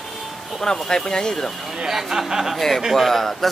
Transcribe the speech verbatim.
Oh, kenapa? Kayak penyanyi itu dong? Hebat.